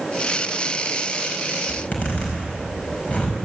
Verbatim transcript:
(no speech)